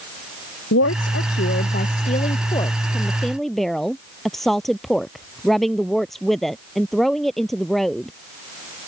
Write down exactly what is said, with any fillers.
Warts are cured by stealing pork from the family barrel of salted pork, rubbing the warts with it, and throwing it into the road.